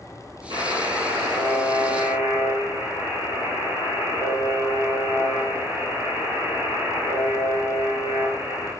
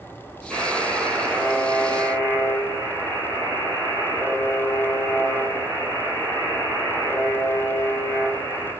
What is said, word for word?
(no speech)